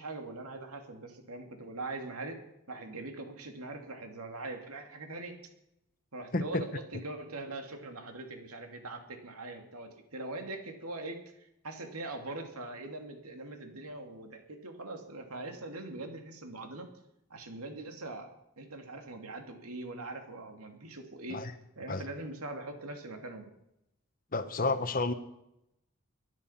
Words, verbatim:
حاجه بقول لها انا عايز احاسب بس فاهم، كنت بقول لها عايز معارف، راحت جابت لي بكشه معارف، راحت زعزعت قلت لها عايز حاجه ثانيه، رحت اللي هو ضغطت كده قلت لها لا شكرا لحضرتك مش عارف ايه تعبتك معايا وبتاع وضحكت لها، وهي ضحكت هو ايه، حست ان هي افورت فايه لمت لمت الدنيا وضحكت لي وخلاص. فلسه لازم بجد نحس ببعضنا، عشان بجد لسه انت مش عارف هما بيعدوا بايه ولا عارف هما بيشوفوا ايه، صحيح. فاهم؟ فلازم بصراحه بحط نفسي مكانهم. لا بصراحة ما شاء الله.